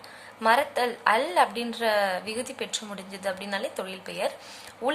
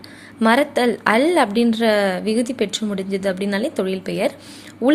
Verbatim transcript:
மறத்தல் அல் அப்படின்ற விகுதி பெற்று முடிஞ்சது அப்படின்னாலே தொழில் பெயர்.